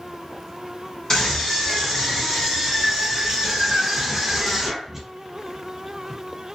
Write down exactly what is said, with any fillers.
(no speech)